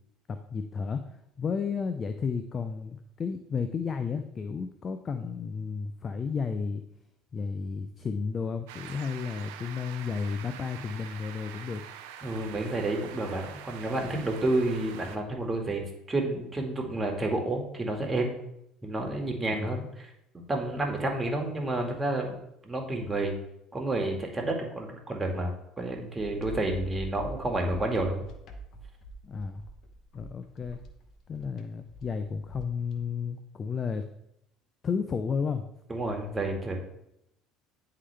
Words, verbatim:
tập nhịp thở. Với vậy thì còn cái về cái giày á, kiểu có cần phải giày giày xịn đồ không, kiểu hay là tôi mang giày Bata của mình rồi đồ cũng được? Ừ, mấy giày đấy cũng được bạn. Còn nếu bạn thích đầu tư thì bạn làm thêm một đôi giày chuyên chuyên dụng là giày gỗ thì nó sẽ êm, thì nó sẽ nhịp nhàng hơn, tầm năm bảy trăm lý thôi. Nhưng mà thật ra là nó tùy người, có người chạy chắn đất còn còn được mà. Có nên thì đôi giày thì nó cũng không ảnh hưởng quá nhiều đâu. À rồi, ok, tức là giày cũng không, cũng là thứ phụ thôi đúng không? Đúng rồi, giày thì